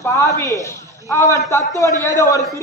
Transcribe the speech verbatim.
பாவி அவன் தத்துவன் ஏதோ ஒரு